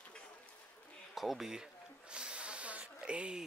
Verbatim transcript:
Kobe. Hey.